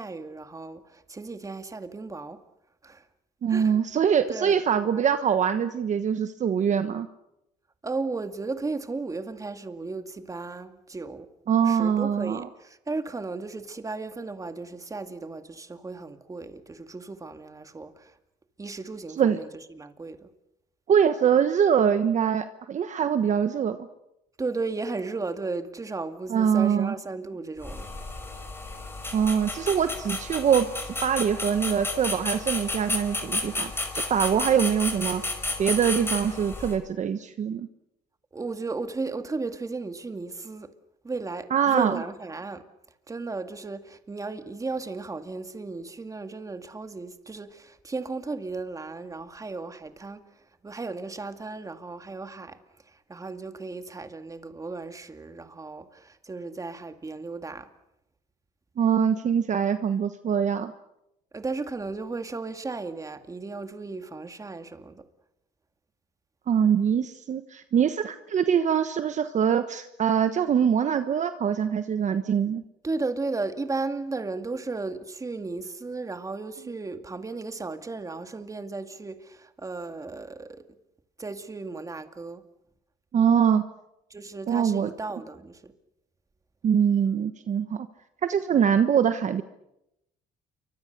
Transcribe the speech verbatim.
雨，然后前几天还下的冰雹。嗯，所以所以法国比较好玩的季节就是四五月吗？呃，我觉得可以从五月份开始，五六七八九十都可以。哦、但是可能就是七八月份的话，就是夏季的话，就是会很贵，就是住宿方面来说，衣食住行方面就是蛮贵的。贵和热应该应该还会比较热吧？对对，也很热，对，至少估计三十二三度这种。嗯，其实我只去过巴黎和那个色堡还有圣尼西亚山那几个地方。法国还有没有什么别的地方是特别值得一去的呢？我觉得我推我特别推荐你去尼斯蔚蓝蔚蓝海岸，真的就是你要一定要选一个好天气，你去那儿真的超级就是天空特别的蓝，然后还有海滩，还有那个沙滩，然后还有海，然后你就可以踩着那个鹅卵石，然后就是在海边溜达。嗯，听起来很不错呀。呃，但是可能就会稍微晒一点，一定要注意防晒什么的。嗯，尼斯，尼斯它那个地方是不是和呃叫什么摩纳哥好像还是蛮近的？对的，对的，一般的人都是去尼斯，然后又去旁边的一个小镇，然后顺便再去呃再去摩纳哥，哦，就是它哦，是一我道的，就是。嗯挺好，它就是南部的海边。